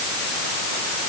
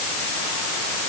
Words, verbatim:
(no speech)